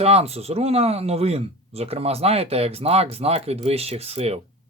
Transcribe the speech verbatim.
Сеансус руна новин. Зокрема, знаєте, як знак, знак від вищих сил.